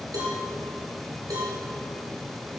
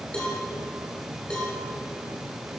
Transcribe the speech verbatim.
(no speech)